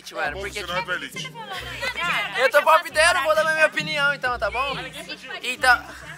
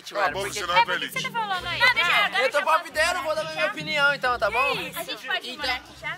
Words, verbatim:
Mano, porque você não é feliz. Eu tô palpitando, vou dar a minha opinião então, tá bom? Então...